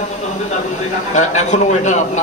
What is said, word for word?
এখনো এটা